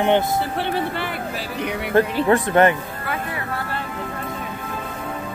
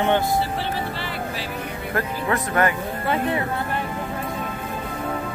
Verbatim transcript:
Then put them in the bag, baby. Here we go. Where's the bag? Right there, my bag.